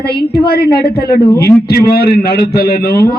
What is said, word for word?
ఇంటి వారి నడతలను ఇంటి వారి నడతలను